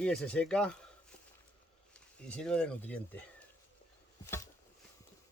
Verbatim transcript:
Y se seca y sirve de nutriente.